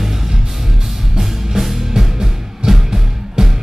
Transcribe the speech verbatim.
(no speech)